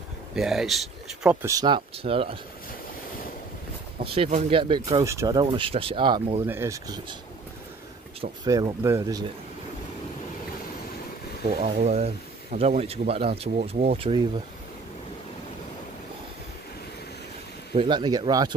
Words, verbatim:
Yeah, it's, it's proper snapped. Uh, I'll see if I can get a bit close to it. I don't want to stress it out more than it is, because it's it's not fair up bird, is it? But I'll uh, I don't want it to go back down towards water either. But let me get right